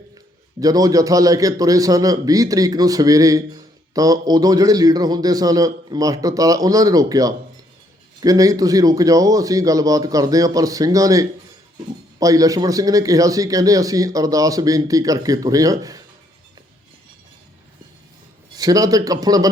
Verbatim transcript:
ਜਦੋਂ ਜਥਾ ਲੈ ਕੇ ਤੁਰੇ ਸਨ ਵੀਹ ਤਰੀਕ ਨੂੰ ਸਵੇਰੇ, ਤਾਂ ਉਦੋਂ ਜਿਹੜੇ ਲੀਡਰ ਹੁੰਦੇ ਸਨ ਮਾਸਟਰ ਤਾਰਾ, ਉਹਨਾਂ ਨੇ ਰੋਕਿਆ ਕਿ ਨਹੀਂ ਤੁਸੀਂ ਰੁਕ ਜਾਓ, ਅਸੀਂ ਗੱਲਬਾਤ ਕਰਦੇ ਹਾਂ। ਪਰ ਸਿੰਘਾਂ ਨੇ, ਭਾਈ ਲਛਮਣ ਸਿੰਘ ਨੇ ਕਿਹਾ ਸੀ, ਕਹਿੰਦੇ ਅਸੀਂ ਅਰਦਾਸ ਬੇਨਤੀ ਕਰਕੇ ਤੁਰੇ ਹਾਂ, ਸਿਰਾਂ 'ਤੇ ਕੱਫਣ